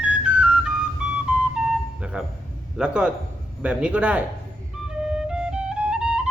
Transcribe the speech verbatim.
นะครับแล้วก็แบบนี้ก็ได้